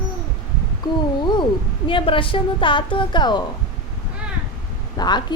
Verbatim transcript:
കൂ നീ ബ്രഷ് ഒന്ന് താത്തു വെക്കാവോ? ബാക്കി